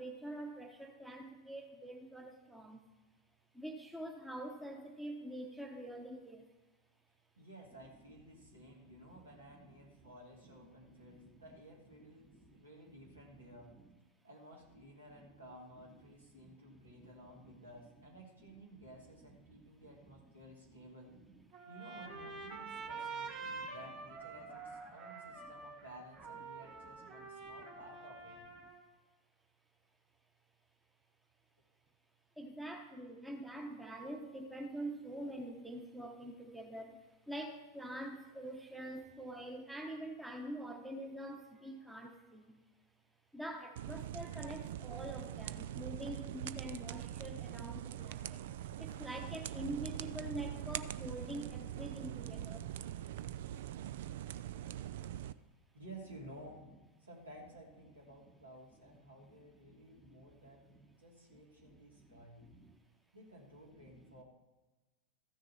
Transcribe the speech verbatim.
Temperature or pressure can create winds or storms, which shows how sensitive nature really is. Yes, I feel the same. You know, when I am near forest or open fields, the air feels really different there. Almost cleaner and calmer. Trees seem to breathe along with us and exchanging gases and keeping the atmosphere stable. You know, one more thing is fascinating is that nature has its own system of balance and we are just one small part of it. Exactly, and that balance depends on so many things working together, like plants, oceans, soil, and even tiny organisms we can't see. The atmosphere connects all of them, moving heat and moisture around the planet. It's like an invisible network holding everything together. Yes, you know, sometimes I think about clouds and how they really more than just shapes in the sky. They control rainfall